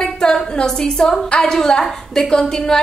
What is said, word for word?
Héctor nos hizo ayuda de continuar